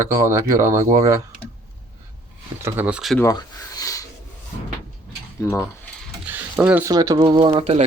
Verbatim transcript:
Zakochane pióra na głowie. Trochę na skrzydłach. No. No więc w sumie to by było na tyle.